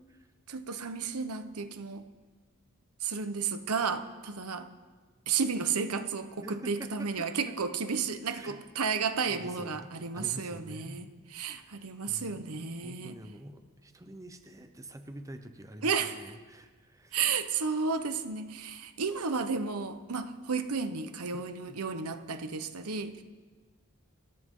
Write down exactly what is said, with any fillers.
ちょっと寂しいなっていう気もするんですが、ただ日々の生活を送っていくためには結構厳しい、なんかこう耐え難いものがありますよありますよね。ね。ありますよ本当にあね。の、一人にしてって叫びたい時ありますよね。そうですね。今はでも、まあ、保育園に通うようになったりでしたり、